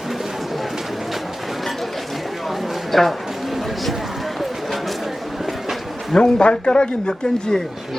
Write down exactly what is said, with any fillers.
자, 용 발가락이 몇 개인지